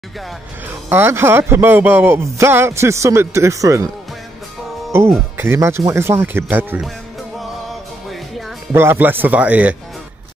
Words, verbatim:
I'm hypermobile, but that is something different. Oh, can you imagine what it's like in bedroom? Yeah. We'll have less of that here.